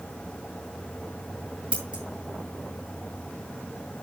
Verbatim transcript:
(no speech)